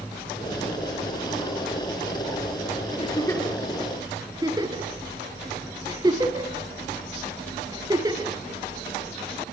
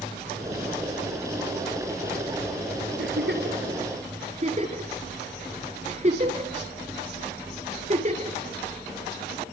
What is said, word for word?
(no speech)